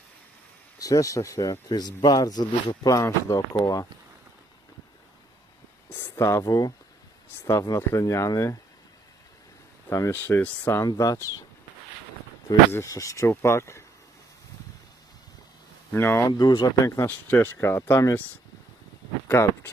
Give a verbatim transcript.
Cieszę się, tu jest bardzo dużo plansz dookoła stawu, staw natleniany, tam jeszcze jest sandacz, tu jest jeszcze szczupak. No, duża, piękna ścieżka, a tam jest karp.